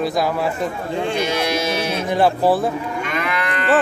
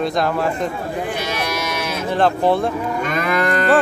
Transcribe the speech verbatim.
O'zi hammasi nilab qoldi.